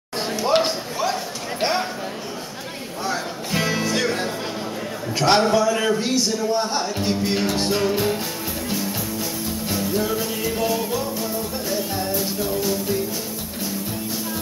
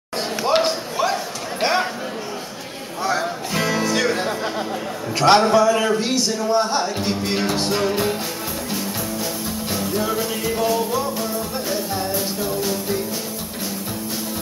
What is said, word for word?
Try to find a reason why I keep you so. You're an evil woman that has no